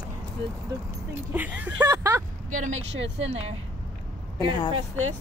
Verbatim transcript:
The, the thing. You gotta make sure it's in there. You gotta press this.